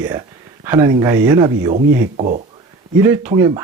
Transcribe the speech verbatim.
하나님과의 연합이 용이했고 이를 통해